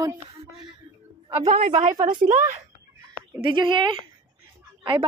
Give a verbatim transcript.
Aba, may bahay pala sila. Did you hear? Ay,